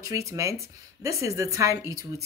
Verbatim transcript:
treatment, this is the time it will